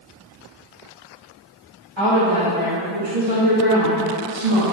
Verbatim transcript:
Out of that there, which was underground, smoke